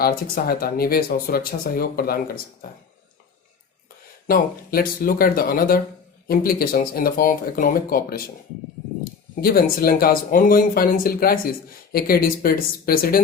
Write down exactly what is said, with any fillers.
आर्थिक सहायता, निवेश और सुरक्षा सहयोग प्रदान कर सकता है। Now let's look at the another implications in the form of economic cooperation. Given Sri Lanka's ongoing financial crisis, A K D's presidency